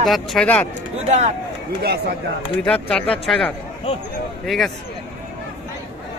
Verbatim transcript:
দাঁত ছয় দাঁত দুই দাঁত দুই দাঁত চার দাঁত দুই দাঁত চার দাঁত ছয় দাঁত ঠিক আছে।